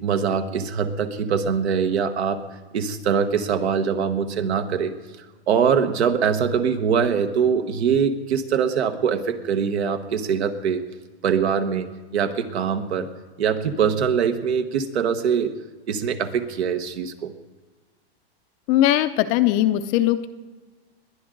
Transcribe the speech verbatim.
मज़ाक इस हद तक ही पसंद है या आप इस तरह के सवाल-जवाब मुझसे ना करें। और जब ऐसा कभी हुआ है तो ये किस तरह से आपको अफ़ेक्ट करी है आपके सेहत पे, परिवार में या आपके काम पर या आपकी पर्सनल लाइफ़ में किस तरह से इसने अफ़ेक्ट किया है इस चीज़ को? मैं पता नहीं मुझसे लोग